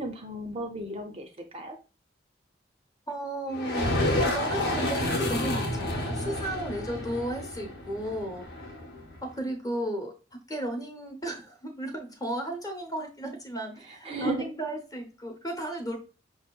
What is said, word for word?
방법이 이런 게 있을까요? 어, 수상 레저도 할 수 있고, 어, 그리고 밖에 러닝, 물론 저 한정인 것 같긴 하지만, 러닝도 할 수 있고, 그거 다들 놀,